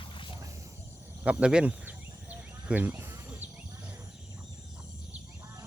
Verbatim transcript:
กับตะเวนขึ้น